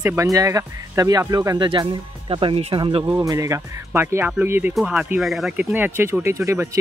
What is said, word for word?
से बन जाएगा तभी आप लोग अंदर जाने का परमिशन हम लोगों को मिलेगा। बाकी आप लोग ये देखो हाथी वगैरह कितने अच्छे छोटे छोटे बच्चे